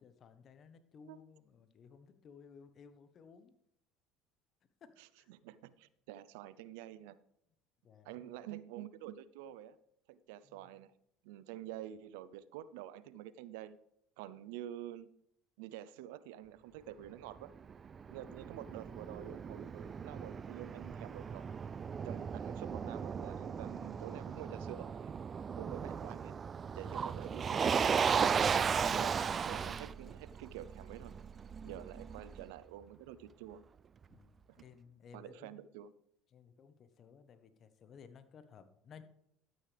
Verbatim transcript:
Giờ xoài chay đó nó chua mà chị không thích chua, yêu yêu cũng phải uống. Trà xoài chanh dây nè. Dạ. Anh lại thích uống mấy cái đồ chua chua vậy á. Thích trà xoài này, ừ, chanh dây rồi Việt cốt đầu, anh thích mấy cái chanh dây. Còn như như trà sữa thì anh lại không thích tại vì nó ngọt quá. Như, như có một đợt vừa rồi một năm rồi anh kẹp một cốc chồng ăn suốt một năm và bữa nay không mua trà sữa bữa nay phải hết hết cái kiểu thèm ấy rồi. Giờ lại quay trở lại uống mấy cái đồ chua chua. Em em Mà lại fan đồ chua. Em phải uống trà sữa tại vì trà sữa thì nó kết hợp nó